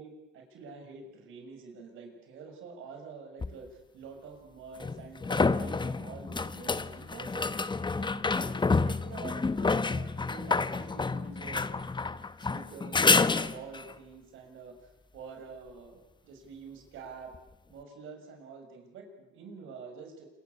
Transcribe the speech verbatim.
Actually, I hate rainy seasons. Like here also are uh, like a lot of mud, sand, all there. All things and uh, for uh, just we use cap, mufflers and all things. But in uh, just